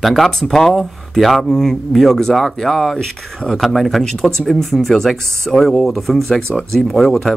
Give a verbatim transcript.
Dann gab es ein paar, die haben mir gesagt, ja, ich kann meine Kaninchen trotzdem impfen für sechs Euro oder fünf, sechs, sieben Euro teilweise.